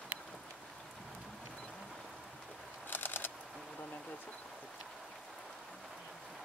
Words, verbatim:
(no speech)